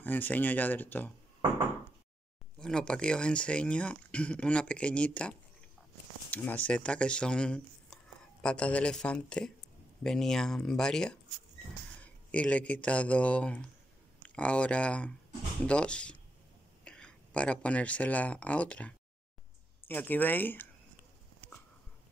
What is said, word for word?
Os enseño ya del todo. Bueno, pues aquí os enseño una pequeñita maceta que son patas de elefante. Venían varias y le he quitado ahora dos para ponérsela a otra. Y aquí veis